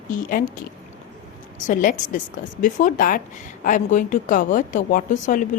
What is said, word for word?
E and K. So let's discuss. Before that, I am going to cover the water soluble